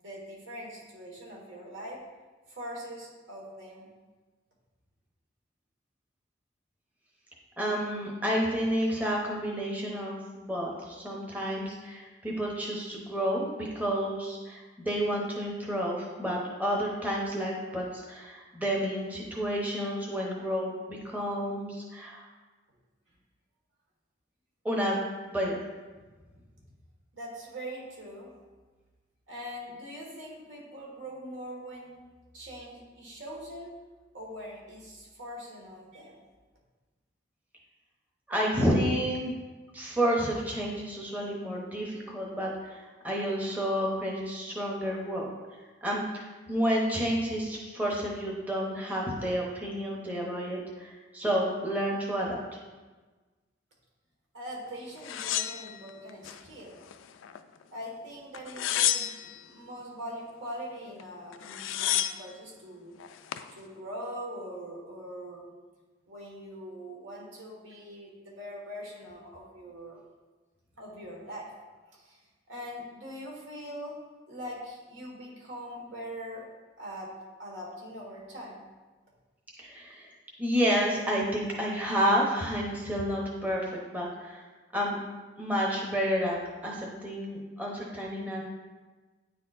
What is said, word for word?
the different situations of your life forces of them. Um, I think it's a combination of both. Sometimes people choose to grow because they want to improve, but other times life puts them in situations when growth becomes unavoidable. That's very true. And do you think people grow more when change is chosen or when it's forced on them? I think forced change is usually more difficult, but I also create stronger growth. Um, when change is forced, you don't have the opinions they avoid, so learn to adapt. Adaptation is such an important skill. I think that is the most valued quality in a in when it forces to to grow or or when you want to be the better version of, of your of your life. And do you feel like you become better at adapting over time? Yes, I think I have. I'm still not perfect, but I'm much better at accepting uncertainty now.